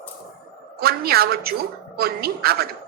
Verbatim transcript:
కొన్ని అవచ్చు, కొన్ని అవదు.